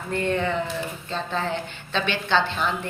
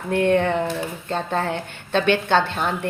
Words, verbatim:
अपने क्या कहता है तबीयत का ध्यान दें।